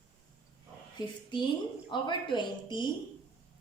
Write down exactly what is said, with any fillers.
fifteen over twenty